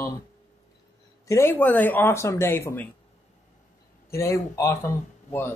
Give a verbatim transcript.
Um, today was an awesome day for me. Today awesome was.